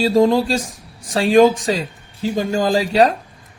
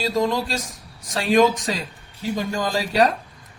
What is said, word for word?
ये दोनों के संयोग से ही बनने वाला है क्या,